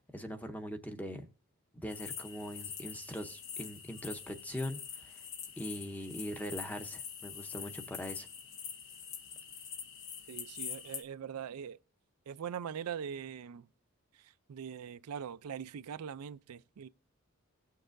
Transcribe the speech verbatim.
Es una forma muy útil de, de hacer como in- instros- in- introspección y, y relajarse. Me gusta mucho para eso. Sí, sí, es, es- es verdad. eh, es buena manera de, de, claro, clarificar la mente. Y